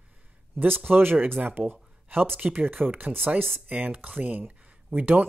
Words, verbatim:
This closure example helps keep your code concise and clean. We don't